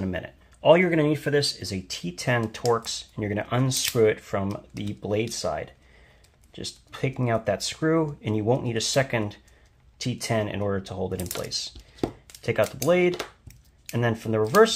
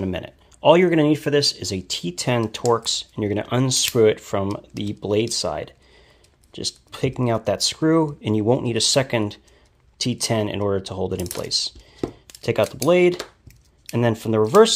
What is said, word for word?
in a minute. All you're going to need for this is a T ten Torx, and you're going to unscrew it from the blade side. Just picking out that screw, and you won't need a second T ten in order to hold it in place. Take out the blade, and then from the reverse